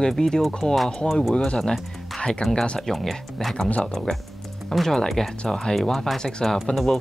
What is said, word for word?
嘅 video call 啊、開會嗰陣咧係更加實用嘅，你係感受到嘅。咁再嚟嘅就係 WiFi 六啊 Thunderbolt